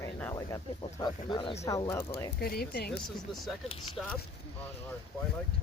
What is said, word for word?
Right now we got people talking about us. How lovely. Good evening. This is the second stop on our Twilight tour.